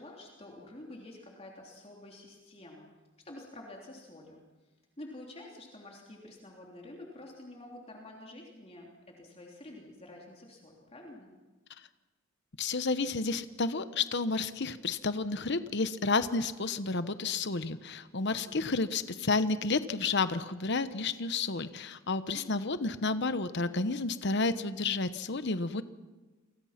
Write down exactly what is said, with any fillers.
Вот что у рыбы есть какая-то особая система, чтобы справляться с солью. Ну и получается, что морские пресноводные рыбы просто не могут нормально жить вне этой своей среды из-за разницы в соли, правильно? Все зависит здесь от того, что у морских пресноводных рыб есть разные способы работы с солью. У морских рыб специальные клетки в жабрах убирают лишнюю соль, а у пресноводных, наоборот, организм старается удержать соль и выводит